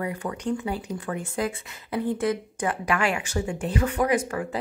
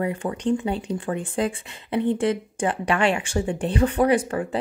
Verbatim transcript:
February fourteenth, nineteen forty-six, and he did die actually the day before his birthday.